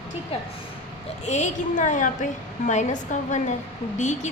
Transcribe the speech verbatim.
ठीक है। ए कितना है यहाँ पे माइनस का वन है, डी की